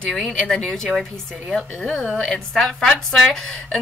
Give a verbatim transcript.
doing in the new J Y P studio. Ooh, instant friendster.